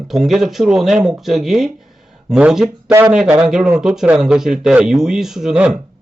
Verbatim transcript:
통계적 추론의 목적이 모집단에 관한 결론을 도출하는 것일 때 유의 수준은